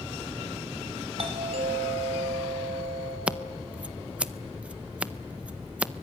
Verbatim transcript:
(no speech)